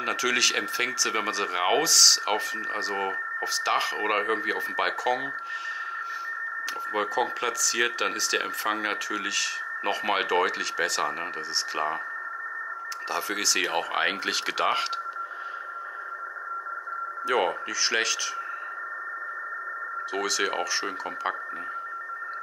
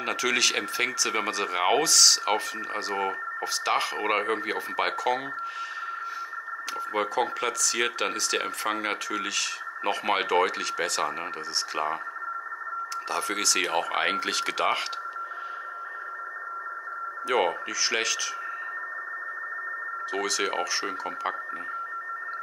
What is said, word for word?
Natürlich empfängt sie, wenn man sie raus, auf, also aufs Dach oder irgendwie auf dem Balkon, auf dem Balkon platziert, dann ist der Empfang natürlich nochmal deutlich besser, ne? Das ist klar. Dafür ist sie auch eigentlich gedacht. Ja, nicht schlecht. So ist sie auch schön kompakt, ne?